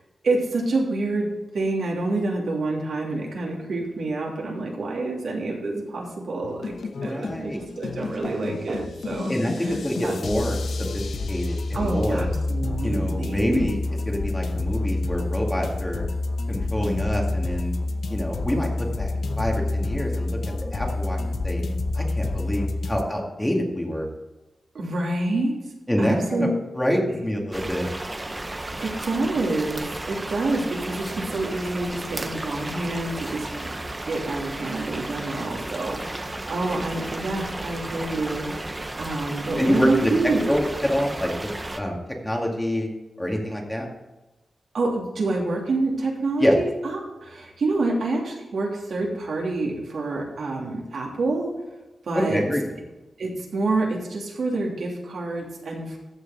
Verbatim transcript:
It's such a weird thing, I'd only done it the one time, and it kinda creeped me out, but I'm like, "Why is any of this possible?" Like, I Right. just I don't really like it, so And I think it's gonna get more sophisticated and Oh, more, you know, absolutely. maybe it's gonna be like the movies where robots are controlling us, and then, you know, we might look back in five or ten years and look at the Apple Watch and say, "I can't believe how outdated we were." Right? And that kind of frightens me a Absolutely. little bit. It does, it does, because it can so easily just get in the wrong hands, you just get out of hand in general, so oh, I yeah, I hear you. Um, but Have you worked in the tech world at all, like with, um, technology or anything like that? Oh, do I work in Yes. technology? Um, you know what? I actually work third party for, um, Apple, Okay, but great. it's more it's just for their gift cards and f